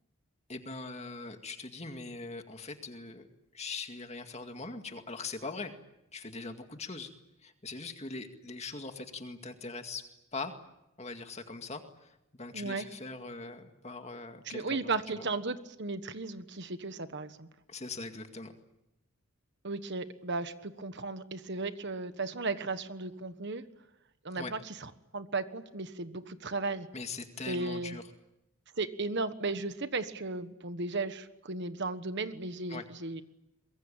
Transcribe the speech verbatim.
Et ben, heu, tu te dis: «Mais, heu, en fait, heu, je sais rien faire de moi-même», tu vois? Alors que c'est pas vrai. Tu fais déjà beaucoup de choses. Mais c'est juste que les les choses, en fait, qui ne t'intéressent pas, on va dire ça comme ça, ben, tu les Ouais. fais faire, heu, par, heu, Tu quelqu'un oui, d'autre, par tu vois? quelqu'un d'autre qui maîtrise ou qui fait que ça, par exemple. C'est ça, exactement. OK, bah, je peux comprendre et c'est vrai que, de toute façon, la création de contenu, il y en a Ouais, plein qui se rendent pas compte, mais c'est beaucoup de travail. mais c'est tellement C'est dur. c'est énorme. Beh, je sais parce que, bon, déjà, je connais bien le domaine, mais j'ai Ouais, j'ai